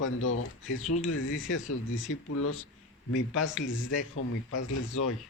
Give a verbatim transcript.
cuando Jesús les dice a sus discípulos, mi paz les dejo, mi paz les doy,